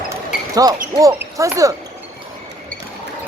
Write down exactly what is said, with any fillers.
자, 오, 찬스!